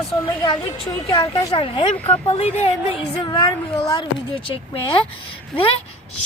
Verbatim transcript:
Sonuna geldik çünkü arkadaşlar hem kapalıydı hem de izin vermiyorlar video çekmeye ve